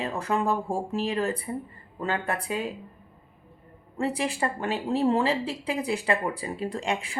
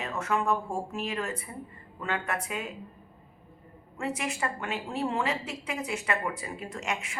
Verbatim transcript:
অসম্ভব হোপ নিয়ে রয়েছেন। ওনার কাছে উনি চেষ্টা মানে উনি মনের দিক থেকে চেষ্টা করছেন, কিন্তু অ্যাকশন